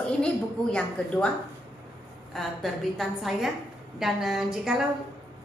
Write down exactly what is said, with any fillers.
Ini buku yang kedua uh, terbitan saya, dan uh, jikalau